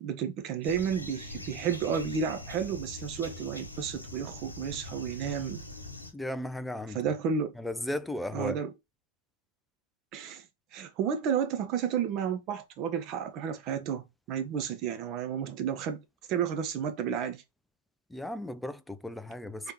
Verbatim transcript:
بت كان دايمًا بيح بيحب آه بيلعب حلو، بس في نفس الوقت اللي هو يتبسط ويخرج ويسهر وينام. دي أهم حاجة عنده، فده كله ملذاته آه وأهواءه. ده هو أنت لو أنت فكرت هتقول ما هو براحته، الراجل حقق كل حاجة في حياته، ما يتبسط يعني هو هو مت لو خد كده بياخد نفس المرتب العالي. يا عم براحته وكل حاجة، بس